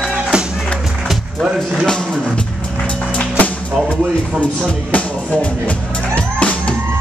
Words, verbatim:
Ladies and gentlemen, all the way from sunny California.